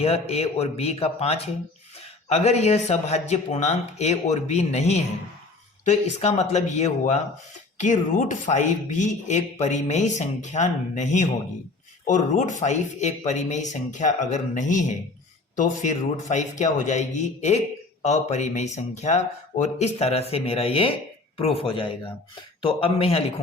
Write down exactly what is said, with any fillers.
यह ए और बी का पाँच है। अगर यह सभाज्य पूर्णांक ए और बी नहीं है तो इसका मतलब ये हुआ कि रूट फाइव भी एक परिमेय संख्या नहीं होगी, और रूट फाइव एक परिमेय संख्या अगर नहीं है तो फिर रूट फाइव क्या हो जाएगी, एक अपरिमेय संख्या, और इस तरह से मेरा ये प्रूफ हो जाएगा। तो अब मैं यहाँ लिखूँ